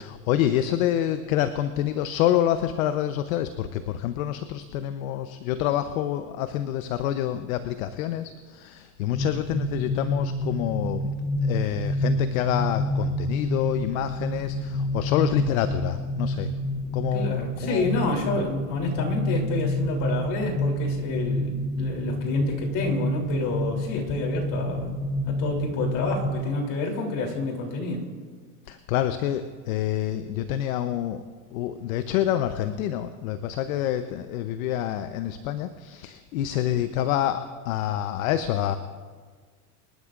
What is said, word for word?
Oye, ¿y eso de crear contenido solo lo haces para redes sociales? Porque, por ejemplo, nosotros tenemos... Yo trabajo haciendo desarrollo de aplicaciones y muchas veces necesitamos como eh, gente que haga contenido, imágenes, o solo es literatura, no sé. ¿Cómo, claro. cómo... Sí, no, yo honestamente estoy haciendo para redes porque es el, los clientes que tengo, ¿no? Pero sí, estoy abierto a, a todo tipo de trabajo que tenga que ver con creación de contenido. Claro, es que eh, yo tenía un, un... De hecho era un argentino, lo que pasa es que eh, vivía en España y se dedicaba a, a eso, a